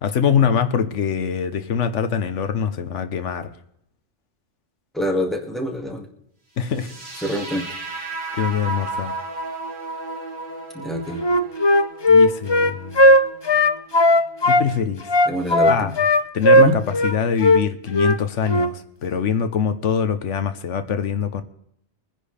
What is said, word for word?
Hacemos una más porque dejé una tarta en el horno, se me va a quemar. Claro, dé- démosle, démosle. Cerremos con esto. Tengo que almorzar. Ya, ok. Dice, ¿qué preferís? Démosle a la última. A. Tener la ¿Mm? capacidad de vivir quinientos años, pero viendo cómo todo lo que amas se va perdiendo con